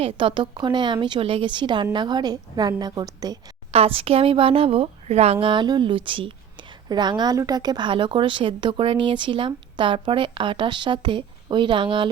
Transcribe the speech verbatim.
ততক্ষণে আমি চলে গেছি রান্নাঘরে রান্না করতে। আজকে আমি বানাবো রাঙা আলুর লুচি। রাঙা আলুটাকে ভালো করে সেদ্ধ করে নিয়েছিলাম, তারপরে আটার সাথে ওই রাঙা আলু